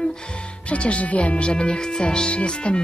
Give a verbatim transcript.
Przecież wiem, że mnie chcesz, jestem